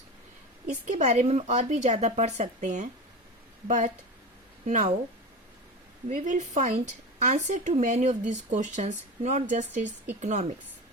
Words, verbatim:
इसके बारे में हम और भी ज़्यादा पढ़ सकते हैं, but now we will find answer to many of these questions, not just its economics.